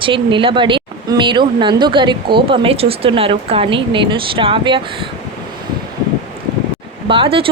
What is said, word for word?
వచ్చి నిలబడి, మీరు నందుగారి కోపమే చూస్తున్నారు, కానీ నేను శ్రావ్య బాధ